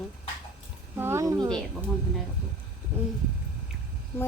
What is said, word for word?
มีบ่มีแดดบ่ฮ้อนปานใดหรอกลูกอืม